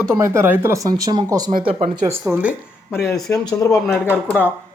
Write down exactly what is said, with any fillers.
ప్రభుత్వం అయితే రైతుల సంక్షేమం కోసం అయితే పనిచేస్తుంది. మరి సీఎం చంద్రబాబు నాయుడు గారు కూడా